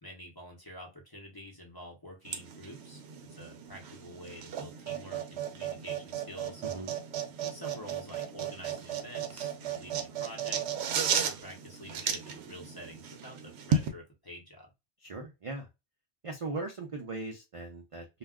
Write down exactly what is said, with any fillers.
Many volunteer opportunities involve working in groups. It's a practical way to build teamwork and communication skills. Some roles like organizing events, leading projects, or practice leadership in a real setting without the pressure of a paid job. Sure. Yeah. Yeah. So, what are some good ways then that